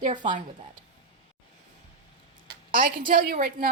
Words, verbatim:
they're fine with that. I can tell you right now,